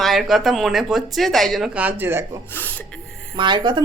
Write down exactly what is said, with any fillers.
মায়ের কথা মনে পড়ছে, তাই জন্য কাঁদছে। দেখো মায়ের কথা